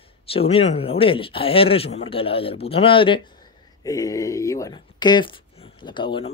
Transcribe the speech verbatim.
se comieron los laureles. A R es una marca de la, de la puta madre. Eh, y bueno, Kef, la acabo de nombrar.